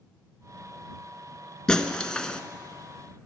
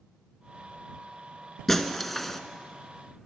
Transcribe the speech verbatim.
(no speech)